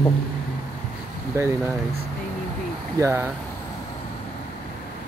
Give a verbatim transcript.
Very nice. Yeah.